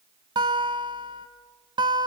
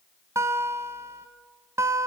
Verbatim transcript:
(no speech)